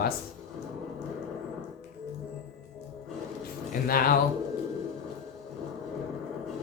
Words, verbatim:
us. And now